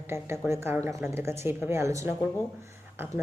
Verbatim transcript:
একটা একটা করে কারণ আপনাদের কাছে এইভাবে আলোচনা করব। আপনার